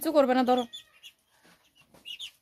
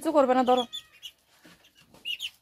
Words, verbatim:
কিছু করবে না, ধরো।